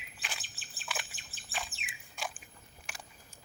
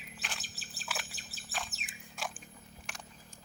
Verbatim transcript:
(no speech)